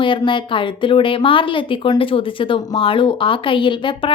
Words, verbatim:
ഉയർന്ന് കഴുത്തിലൂടെ മാറിലെത്തിക്കൊണ്ട് ചോദിച്ചതും മാളു ആ കയ്യിൽ വെപ്രാ